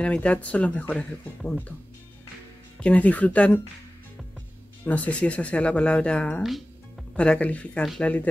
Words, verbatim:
La mitad son los mejores del conjunto. Quienes disfrutan, no sé si esa sea la palabra para calificar la literatura.